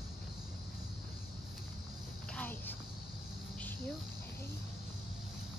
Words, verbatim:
Guys, is she okay?